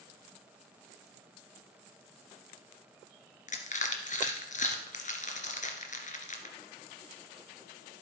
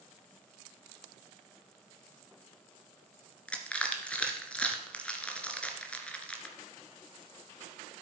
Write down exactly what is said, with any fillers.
(no speech)